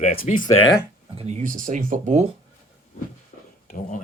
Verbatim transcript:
There, to be fair, I'm going to use the same football. Don't want